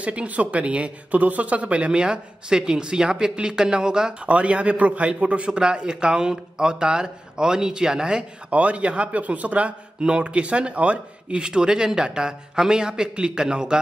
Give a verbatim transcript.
Setting show करनी है तो दोस्तों सबसे पहले हमें यहाँ सेटिंग्स यहाँ पे क्लिक करना होगा और यहाँ पे प्रोफाइल फोटो शो करा, अकाउंट, अवतार और नीचे आना है और यहाँ पे ऑप्शन शो करा नोटिफिकेशन और स्टोरेज एंड डाटा, हमें यहाँ पे क्लिक करना होगा।